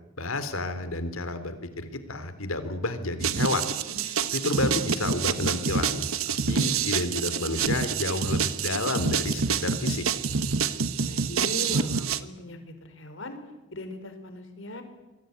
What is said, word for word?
bahasa dan cara berpikir kita tidak berubah jadi hewan. Fitur baru bisa ubah penampilan, tapi identitas manusia jauh lebih dalam dari sekedar fisik. Jadi, walaupun punya fitur hewan, identitas manusia